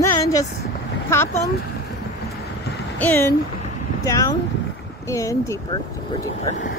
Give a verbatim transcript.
Then just pop them in, down, in, deeper, deeper, deeper.